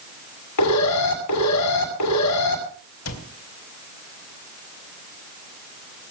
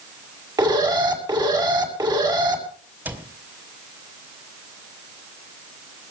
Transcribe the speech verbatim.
(no speech)